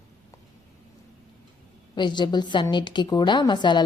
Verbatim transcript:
vegetables అన్నిటికీ కూడా మసాలా